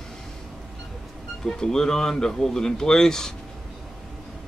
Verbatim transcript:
Put the lid on to hold it in place.